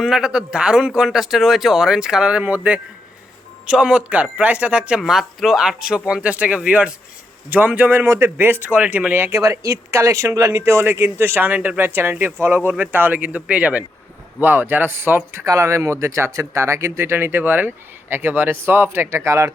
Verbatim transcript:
ওড়নাটা তো দারুণ কন্ট্রাস্টে রয়েছে অরেঞ্জ কালারের মধ্যে, চমৎকার। প্রাইসটা থাকছে মাত্র আটশো পঞ্চাশ টাকা। ভিউয়ার্স জমজমের মধ্যে বেস্ট কোয়ালিটি, মানে একেবারে ঈদ কালেকশনগুলো নিতে হলে কিন্তু শান এন্টারপ্রাইজ চ্যানেলটি ফলো করবে, তাহলে কিন্তু পেয়ে যাবেন। ওয়াও, যারা সফট কালারের মধ্যে চাচ্ছেন তারা কিন্তু এটা নিতে পারেন, একেবারে সফট একটা কালার